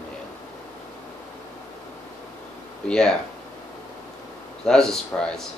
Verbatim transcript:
Man. But yeah. So that was a surprise.